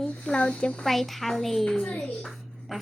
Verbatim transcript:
เราจะไปทะเล